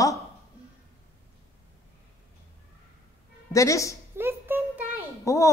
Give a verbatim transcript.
There is less than time. Oh.